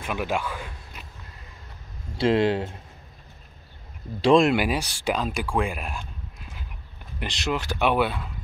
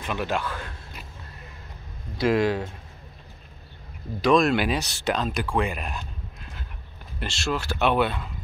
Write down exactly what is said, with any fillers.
van de dag. De Dolmenes de Antequera. Een soort oude